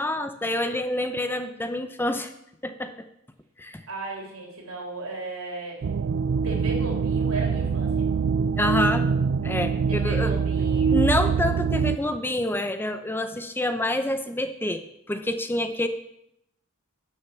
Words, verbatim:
Nossa, daí eu lembrei da, da minha infância. Ai, gente, não. É... T V Globinho era minha infância. Aham, é. T V eu, Globinho. Não tanto T V Globinho, era, eu assistia mais S B T, porque tinha aquele